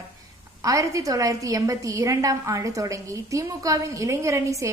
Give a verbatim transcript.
ஆயிரத்தி தொள்ளாயிரத்தி எண்பத்தி இரண்டாம் ஆண்டு தொடங்கி திமுகவின் இளைஞரணி